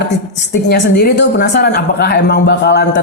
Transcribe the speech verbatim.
artistiknya sendiri tuh penasaran apakah emang bakalan